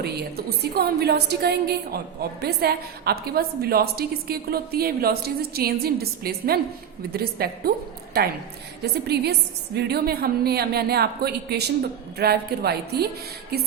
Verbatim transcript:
रही है, तो उसी को हम वेलोसिटी कहेंगे। और ऑब्वियस है, आपके पास वेलोसिटी किसके इक्वल होती है? Velocity is change in displacement with respect to time. जैसे प्रीवियस वीडियो में हमने मैंने आपको इक्वेशन ड्राइव करवाई थी कि